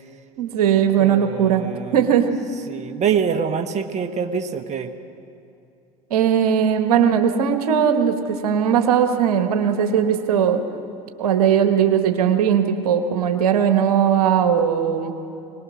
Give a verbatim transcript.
Sí, fue una locura. Sí. Ve, y de romance, ¿qué, qué has visto? ¿Qué? Eh, bueno, me gustan mucho los que están basados en, bueno, no sé si has visto o has leído los libros de John Green, tipo como El diario de Noah o...